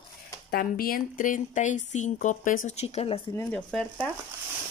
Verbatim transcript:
También treinta y cinco pesos, chicas, las tienen de oferta.